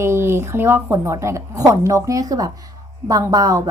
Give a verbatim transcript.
เขาเรียกว่าขนนกขนนกเนี่ยคือแบบบางเบาแบบ